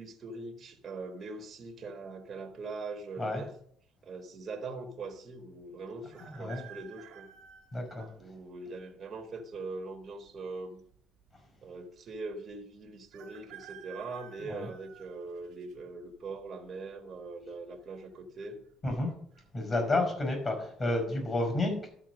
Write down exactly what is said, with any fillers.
historique, euh, mais aussi qu'à qu'à la plage, la Ouais, mer. Euh, c'est Zadar en Croatie, où vraiment tu retrouves un petit peu ouais, les deux, je trouve. d'accord. Où il y avait vraiment en fait euh, l'ambiance euh, euh, très euh, vieille ville historique, et cetera. Mais euh, Ouais. avec euh, les, euh, le port, la mer, euh, la, la plage à côté. Mhm. Les Zadar, je connais pas. Euh, Dubrovnik?